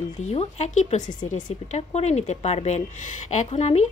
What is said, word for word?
দিয়েও একই প্রসেসে রেসিপিটা করে নিতে পারবেন। এখন আমি